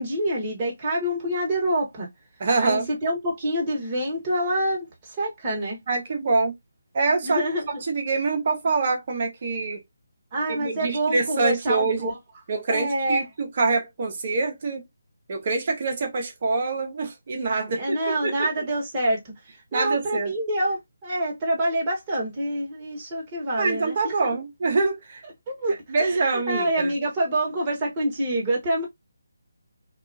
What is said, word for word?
Dia ali, daí cabe um punhado de roupa. Aí Aham. se tem um pouquinho de vento, ela seca, né. Ai, que bom. É, só só te liguei mesmo para falar como é que Ai, mas é bom estressante conversar um hoje. pouco. Eu crente que É. que o carro ia para o conserto, eu crente que a criança ia para escola, e nada. É, não, nada deu certo. Nada Não, deu para certo. mim deu. É, trabalhei bastante, isso que Ah, vale, então né. tá bom. Beijão, Ai, amiga. amiga, foi bom conversar contigo, até